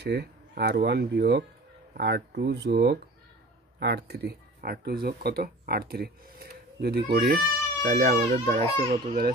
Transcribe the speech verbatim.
আর one বিয়োগ আর two যোগ আর three, আর two যোগ কত আর থ্রি যদি করি তাহলে আমাদের দাঁড়াচ্ছে কত দাঁড়াচ্ছে